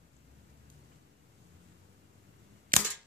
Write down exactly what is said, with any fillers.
(no speech)